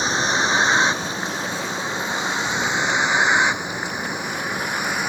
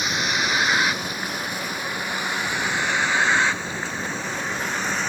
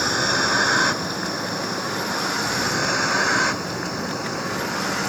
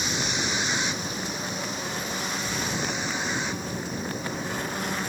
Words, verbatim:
(no speech)